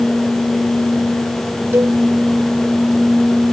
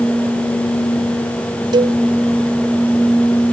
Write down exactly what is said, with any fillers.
(no speech)